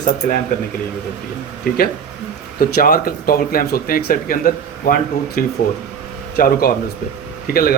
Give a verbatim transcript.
साथ क्लैम्प करने के लिए यूज़ होती है। ठीक है, तो चार टॉवल क्लैम्प्स होते हैं एक सेट के अंदर, वन टू थ्री फोर चारों कॉर्नर्स पे। ठीक है, लगा